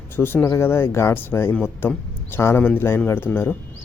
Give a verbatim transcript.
చూస్తున్నారు కదా ఈ గార్డ్స్ మొత్తం చాలా మంది లైన్ కడుతున్నారు.